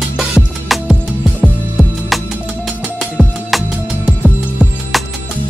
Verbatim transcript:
(no speech)